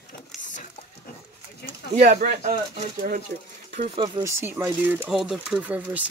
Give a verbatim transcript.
Yeah, Brent, uh, Hunter, Hunter. Proof of receipt, my dude. Hold the proof of receipt.